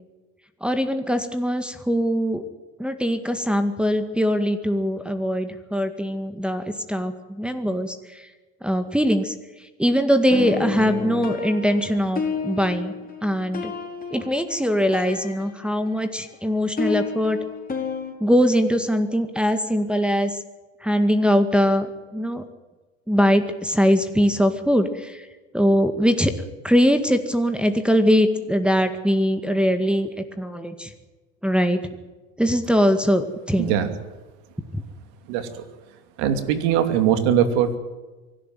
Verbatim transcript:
or even customers who you know take a sample purely to avoid hurting the staff members uh, feelings, even though they have no intention of buying. And it makes you realize you know how much emotional effort goes into something as simple as handing out a you know bite sized piece of food, so which creates its own ethical weight that we rarely acknowledge, right? This is the also thing. Yeah, that's true. And speaking of emotional effort,